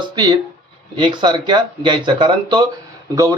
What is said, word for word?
व्यवस्थित एकसारख्या घ्यायचं, कारण तो गौरी